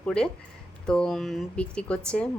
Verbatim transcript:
করে তো বিক্রি করছে